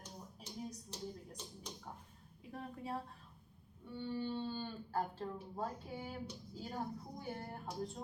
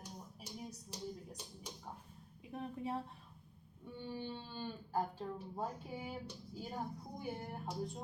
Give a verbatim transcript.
any 슬립이겠습니까? 이거는 그냥 음, after work에 일한 후에 하루 종일